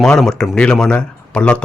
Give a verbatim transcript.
மான மற்றும் நீளமான பள்ளத்தாக்கு